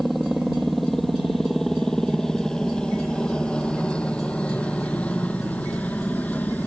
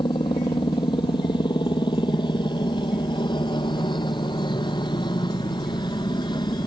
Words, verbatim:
(no speech)